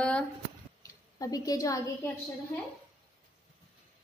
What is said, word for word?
अभी के जो आगे के अक्षर है